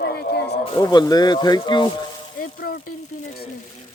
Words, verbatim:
ਉਹ ਬੱਲੇ thank you. ਇਹ ਪ੍ਰੋਟੀਨ ਪੀਨਟਸ ਨੇ।